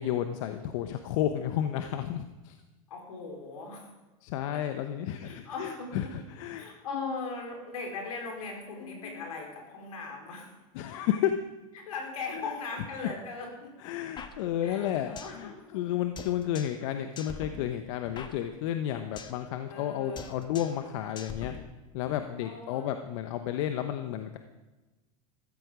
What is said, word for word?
โยนใส่โถชักโครกในห้องน้ำโอ้โหใช่แล้วทีนี้เออเด็กนักเรียนโรงเรียนคุณนี่เป็นอะไรกับห้องน้ำอ่ะรังแกห้องน้ำกันเหลือเกินเออนั่นแหละคือมันคือมันเกิดเหตุการณ์เนี่ยคือมันเคยเกิดเหตุการณ์แบบนี้เกิดขึ้นอย่างแบบบางครั้งเขาเอาเอาด้วงมาขายอย่างเงี้ยแล้วแบบเด็กเขาแบบเหมือนเอาไปเล่นแล้วมันเหมือน